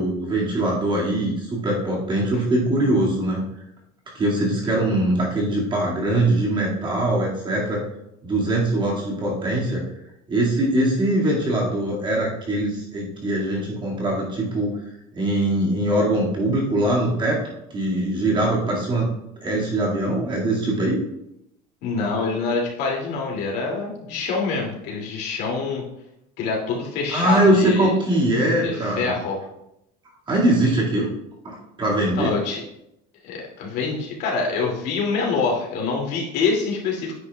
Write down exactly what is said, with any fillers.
o ventilador aí, super potente, eu fiquei curioso, né? Porque você disse que era um daquele de pá grande, de metal, etcétera, duzentos watts de potência. Esse, esse ventilador era aqueles eh, que a gente encontrava tipo em, em órgão público, lá no teto, que girava, que parecia uma hélice de avião? É desse tipo aí? Não, ele não era de parede, não. Ele era de chão mesmo. Aqueles de chão, que ele é todo Ah, fechado eu sei qual de, que é, de cara. ferro. Ainda existe aquilo para Não, vender? eu te é, vendi. Cara, eu vi um menor. Eu não vi esse em específico